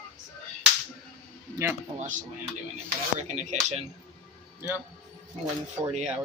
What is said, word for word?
Yep. I'll watch the way I'm doing it, but I work in the kitchen. Yep. More than forty hours.